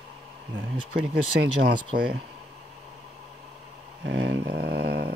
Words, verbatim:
No, he was a pretty good Saint John's player. And uh,